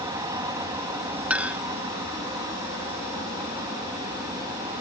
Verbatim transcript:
(no speech)